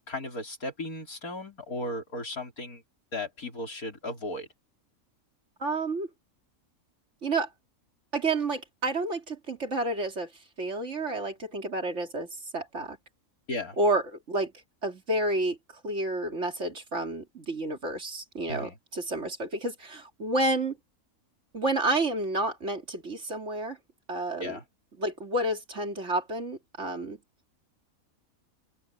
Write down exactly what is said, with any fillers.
kind of a stepping stone, or or something that people should avoid? Um, you know, again, like I don't like to think about it as a failure. I like to think about it as a setback Yeah. or like a very clear message from the universe, you know, hmm to some respect. Because when when I am not meant to be somewhere, um, Yeah. like what has tend to happen, um,